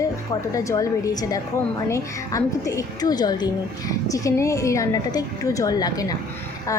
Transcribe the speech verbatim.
কতটা জল বেরিয়েছে দেখো, মানে আমি কিন্তু একটুও জল দিইনি, চিকেনে এই রান্নাটাতে একটুও জল লাগে না।